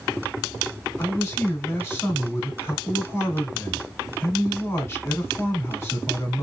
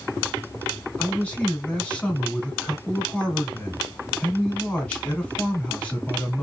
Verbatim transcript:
I was here last summer with a couple of Harvard men, and we lodged at a farmhouse about a